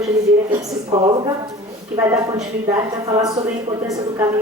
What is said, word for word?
Oliveira, que é psicóloga, que vai dar continuidade, vai falar sobre a importância do caminho